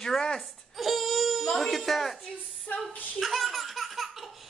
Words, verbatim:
dressed. Mommy Look at that. You're so cute.